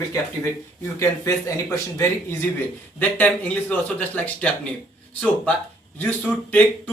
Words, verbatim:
will captivate. You can face any person very easy way. That time English is also just like Stepney. So but you should take two